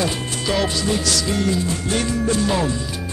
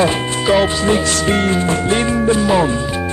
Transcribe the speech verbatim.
Gab's nix wie in Lindemann.